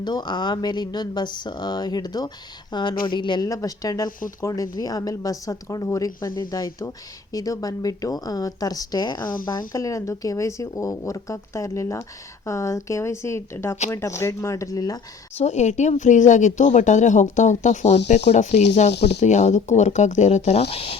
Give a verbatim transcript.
ಆಮೇಲೆ ಇನ್ನೊಂದು ಬಸ್ ಹಿಡಿದು ನೋಡಿ ಇಲ್ಲೆಲ್ಲ ಬಸ್ ಸ್ಟ್ಯಾಂಡಲ್ಲಿ ಕೂತ್ಕೊಂಡಿದ್ವಿ. ಆಮೇಲೆ ಬಸ್ ಹತ್ಕೊಂಡು ಊರಿಗೆ ಬಂದಿದ್ದಾಯಿತು. ಇದು ಬಂದುಬಿಟ್ಟು ತರ್ಸ್ಡೇ. ಬ್ಯಾಂಕಲ್ಲಿ ನಂದು ಕೆ ವೈ ಸಿ ವರ್ಕ್ ಆಗ್ತಾ ಇರಲಿಲ್ಲ, K Y C document update ಮಾಡಿರಲಿಲ್ಲ. So A T M freeze ಆಗಿತ್ತು. ಬಟ್ ಆದರೆ ಹೋಗ್ತಾ ಹೋಗ್ತಾ ಫೋನ್ಪೇ ಕೂಡ ಫ್ರೀಸ್ ಆಗಿಬಿಡ್ತು, ಯಾವುದಕ್ಕೂ ವರ್ಕ್ ಆಗದೆ ಇರೋ ಥರ.